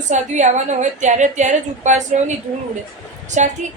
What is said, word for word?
સાધ્વી આવવાનો હોય ત્યારે ત્યારે જ ઉપાસનાઓની ધૂળ ઉડે. સાથી